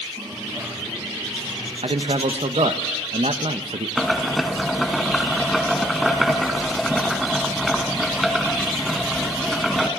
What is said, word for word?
I can travel till dark, and that night for the...